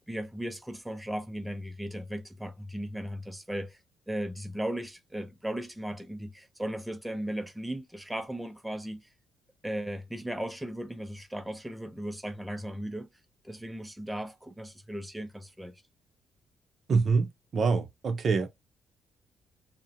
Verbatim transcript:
ja, probierst kurz vorm Schlafengehen deine Geräte wegzupacken und die nicht mehr in der Hand hast, weil, äh, diese Blaulicht äh, Blaulichtthematiken, die sorgen dafür, dass dein Melatonin, das Schlafhormon quasi, äh, nicht mehr ausgeschüttet wird, nicht mehr so stark ausgeschüttet wird und du wirst, sage ich mal, langsamer müde. Deswegen musst du da gucken, dass du es reduzieren kannst vielleicht. Mhm. Wow, okay.